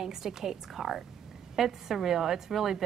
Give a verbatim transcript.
thanks to Kate's cart. It's surreal. It's really been